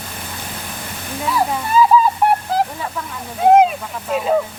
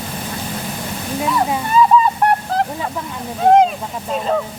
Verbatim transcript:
Ang ganda. Wala bang ano dito? Baka bawal.